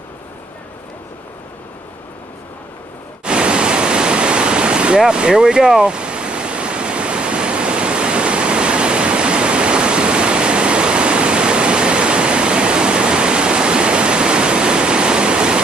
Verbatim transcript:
Yep, here we go.